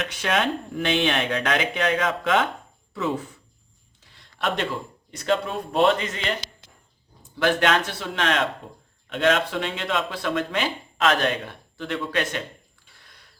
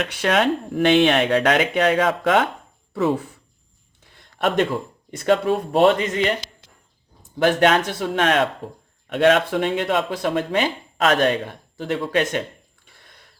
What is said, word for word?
Instruction नहीं आएगा, direct क्या आएगा आपका प्रूफ। अब देखो इसका प्रूफ बहुत इजी है, बस ध्यान से सुनना है आपको, अगर आप सुनेंगे तो आपको समझ में आ जाएगा। तो देखो कैसे,